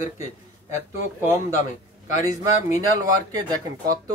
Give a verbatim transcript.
এত কম দামে কারিজমা মিনাল ওয়ার্কে দেখেন কত